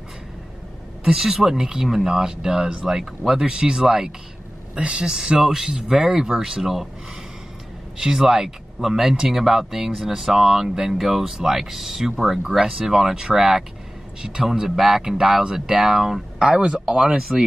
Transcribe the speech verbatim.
That's just what Nicki Minaj does. Like, whether she's like, it's just so, she's very versatile. She's like lamenting about things in a song, then goes like super aggressive on a track. She tones it back and dials it down. I was honestly